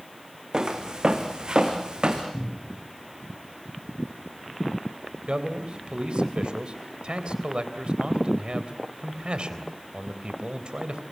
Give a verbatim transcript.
Governors, police officials, tax collectors often have compassion on the people and try to